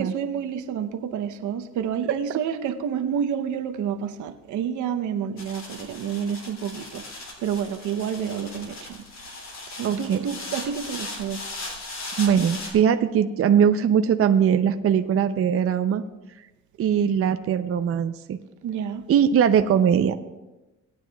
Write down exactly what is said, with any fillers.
Soy muy lista tampoco para esos, pero hay, hay historias que es como es muy obvio lo que va a pasar. Ahí ya me, me da cólera, me molesta un poquito. Pero bueno, que igual veo lo que me echan. Okay. ¿Tú, tú, ¿A ti qué te gusta ver? Bueno, fíjate que a mí me gustan mucho también las películas de drama y las de romance Ya. y las de comedia.